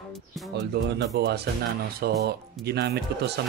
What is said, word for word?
Although nabawasan na, no? So ginamit ko to sa